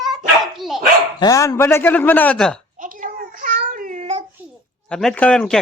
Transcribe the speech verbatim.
હે બર્થડે કેમ નથી બનાવતા? એટલે હું ખાવું નથી. નથી ખાવ એમ કે